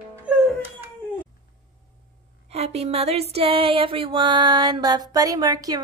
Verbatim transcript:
Happy Mother's Day, everyone. Love, Buddy Mercury.